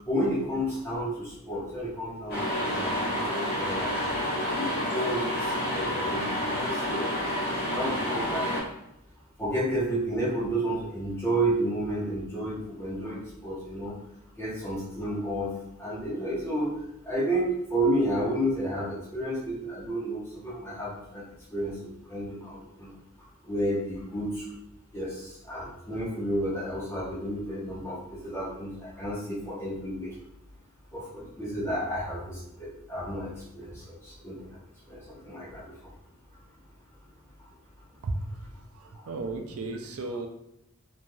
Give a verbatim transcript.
But when it comes down to sports, when it comes down to uh, when you see um, this uh, how people can forget everything. Everyone just wants to enjoy the moment, enjoy football, enjoy the sports, you know, get some steam off and enjoy. So I think for me, I wouldn't say I have experience with it. I don't know. Some people might have different experiences depending on you know, where they go to. Yes, and knowing fully well that I also have a limited number of places I've been to, I can't say for every week. But for the places that I have visited, I have not experienced such. I don't think I've experienced something like that before. Oh, okay. So